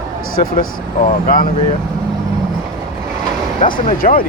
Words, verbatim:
syphilis or gonorrhea. That's the majority.